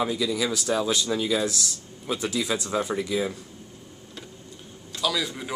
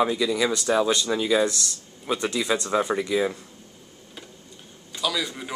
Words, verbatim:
Tommy getting him established, and then you guys with the defensive effort again. Tommy's been doing